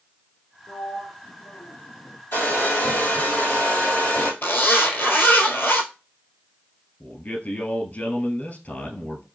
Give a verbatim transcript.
We'll get the old gentleman this time. We're